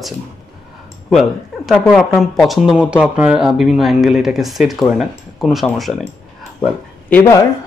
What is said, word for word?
আছেন ওয়েল তারপর আপনার পছন্দ মতো আপনার বিভিন্ন অ্যাঙ্গেল এটাকে সেট করে নেন কোনো সমস্যা নেই ওয়েল এবার